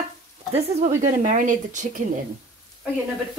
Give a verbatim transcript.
This is what we're going to marinate the chicken in. Okay, no, but